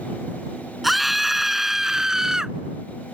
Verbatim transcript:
(no speech)